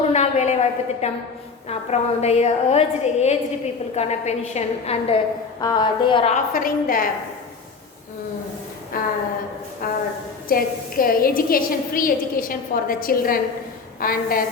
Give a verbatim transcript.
ஒரு நாள் வேலைவாய்ப்பு திட்டம், அப்புறம் இந்த aged aged பீப்புளுக்கான pension and they are offering the education free education for the children and